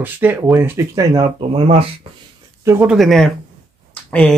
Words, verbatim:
して応援していきたいなと思います。ということでね、えー